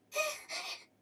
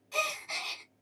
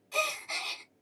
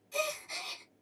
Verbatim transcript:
(no speech)